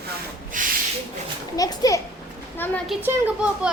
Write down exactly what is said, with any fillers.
Next நம்ம கிச்சனுக்கு போக போறோம்.